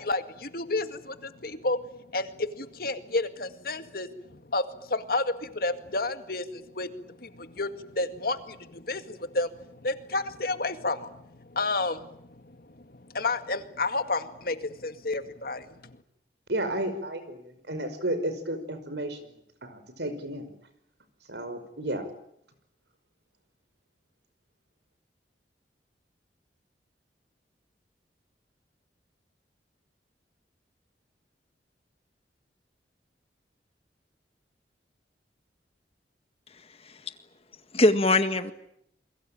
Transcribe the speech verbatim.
like, do you do business with this people? And if you can't get a consensus of some other people that have done business with the people you're, that want you to do business with them, then kind of stay away from them. Um, am I, am, I hope I'm making sense to everybody. Yeah, I, I hear you. And that's good. It's good information uh, to take in. So, yeah. Good morning, everyone.